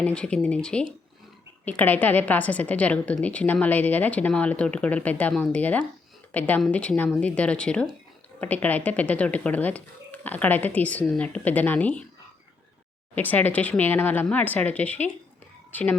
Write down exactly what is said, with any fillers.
నుంచి కింది నుంచి ఇక్కడైతే అదే ప్రాసెస్ అయితే జరుగుతుంది. చిన్నమ్మ లేదు కదా, చిన్నమ్మ వాళ్ళ తోటి కోడలు పెద్దమ్మ ఉంది కదా, పెద్దమ్మ ఉంది చిన్నమ్మ ఉంది ఇద్దరు వచ్చారు. బట్ ఇక్కడైతే పెద్ద తోటి కోడలుగా అక్కడైతే తీస్తున్నట్టు పెద్ద నాని. ఇటు సైడ్ వచ్చేసి మేఘన వాళ్ళమ్మ, అటు సైడ్ వచ్చేసి చిన్నమ్మ